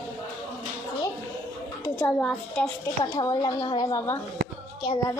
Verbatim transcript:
তো চলো আস্তে আস্তে কথা বললাম, নাহলে বাবা কে যাবে।